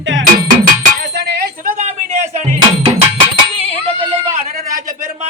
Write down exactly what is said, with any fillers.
நேசனே சிவகாமி நேசனே ராஜ பெருமா